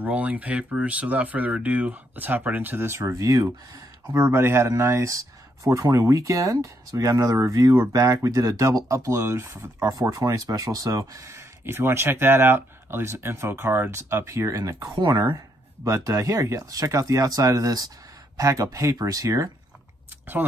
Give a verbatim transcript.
rolling papers. So without further ado, let's hop right into this review. Hope everybody had a nice four twenty weekend. So we got another review. We're back. We did a double upload for our four twenty special. So if you want to check that out, I'll leave some info cards up here in the corner. But uh, here, yeah, let's check out the outside of this pack of papers here.